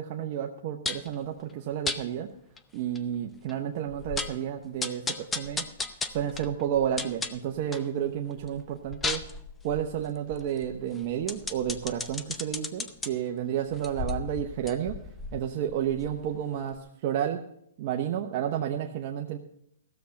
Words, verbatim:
dejarnos llevar por, por esas notas porque son las de salida, y generalmente las notas de salida de ese perfume suelen ser un poco volátiles. Entonces yo creo que es mucho más importante cuáles son las notas de, de medio o del corazón que se le dice, que vendría siendo la lavanda y el geranio. Entonces olería un poco más floral, marino. La nota marina generalmente